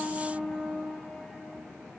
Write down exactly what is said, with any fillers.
(no speech)